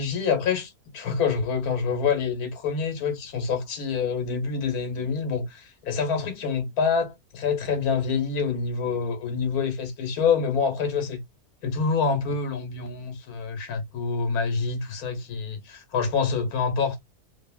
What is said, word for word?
J après j tu vois, quand je re quand je revois les les premiers, tu vois, qui sont sortis, heu, au début des années deux mille, bon, il y a certains trucs qui ont pas très, très bien vieilli au niveau au niveau effets spéciaux, mais bon, après, tu vois, c'est c'est toujours un peu l'ambiance, heu, château, magie, tout ça qui enfin, je pense, heu, peu importe